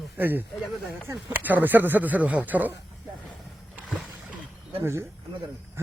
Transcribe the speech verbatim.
এই যে ছাড়ো ভাই, ছাড়ো ছাড়ো ছাড়ো, ছাড়ো